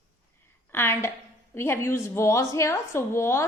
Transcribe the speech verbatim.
And we have used was here. So was